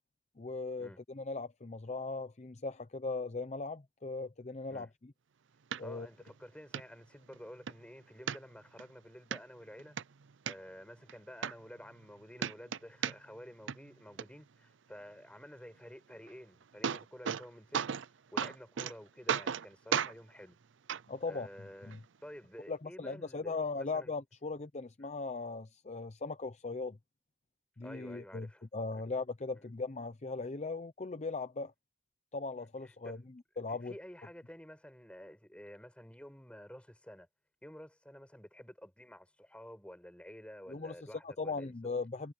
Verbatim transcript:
إمم. وابتدينا نلعب في المزرعة في مساحة كده زي ملعب ابتدينا إمم. نلعب فيه آه، آآ أنت فكّرتني صحيح أنا نسيت برضه أقول لك إن إيه، في اليوم ده لمّا خرجنا بالليل بقى أنا والعيلة آآ مثلًا كان بقى أنا وولاد عمي موجودين وولاد خ خوالي موجي موجودين، فعملنا زي فريق فريقين، فريق كوكا كولا كده ومن سِتّة ولعبنا كورة وكده يعني، كان الصراحة يوم حلو. آه طبعًا، آآ طيب باقول لك إيه مثلًا بقى لعبنا ال ساعتها مثلًا لعبة مشهورة جدًا اسمها الس السمكة والصياد، أيوه، دي أيوه عارفها، بتبقى عارفها. لعبة كده إمم. بتتجمّع فيها العيلة وكلّه بيلعب بقى، طبعًا إمم. الأطفال طب الصغيّرين في بيلعبوا في أي حاجة تاني مثلًا آآ مثلًا يوم راس السَنة، يوم راس السَنة مثلًا بتحب تقضّيه مع الصحاب والّا العيلة يوم والّا راس السَنة لوحدك والّا طبعًا إيه ب بالضبط؟ باحب